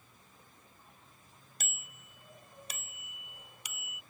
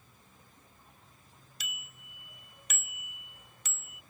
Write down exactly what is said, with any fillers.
(no speech)